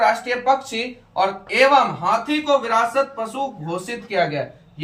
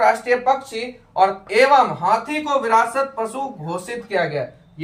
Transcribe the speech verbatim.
राष्ट्रीय पक्षी और एवं हाथी को विरासत पशु घोषित किया गया।